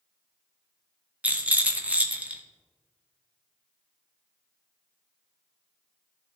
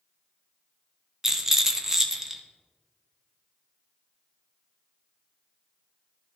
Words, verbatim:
(no speech)